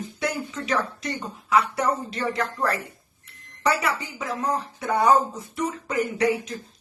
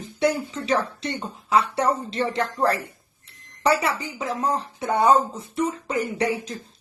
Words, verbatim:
tempo de artigo até o dia de atuar. Mas a Bíblia mostra algo surpreendente